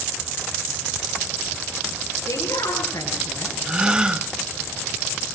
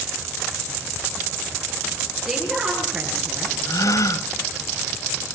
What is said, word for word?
Baby, don't have a credit here.